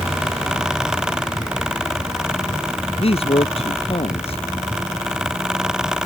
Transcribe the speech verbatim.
These were two phones.